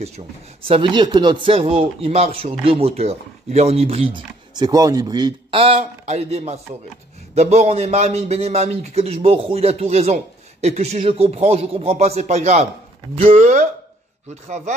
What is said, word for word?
question. Ça veut dire que notre cerveau, il marche sur deux moteurs. Il est en hybride. C'est quoi en hybride? Un, Aïdé Masoret. D'abord, on est Ma'amin, Bene Ma'amin, que Kadosh Baruch Hu, il a tout raison. Et que si je comprends, je comprends pas, c'est pas grave. Deux, je travaille